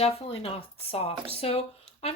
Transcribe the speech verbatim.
Definitely not soft. So I'm